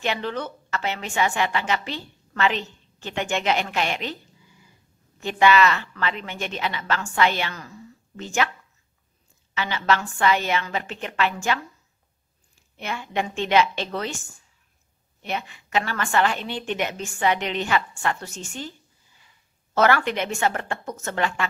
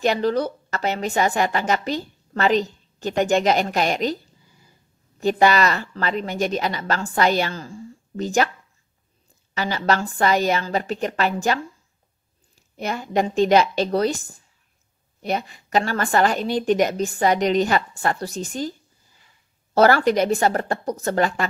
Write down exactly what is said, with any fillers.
Sekian dulu apa yang bisa saya tanggapi. Mari kita jaga N K R I. Kita mari menjadi anak bangsa yang bijak, anak bangsa yang berpikir panjang, ya, dan tidak egois, ya, karena masalah ini tidak bisa dilihat satu sisi. Orang tidak bisa bertepuk sebelah tangan.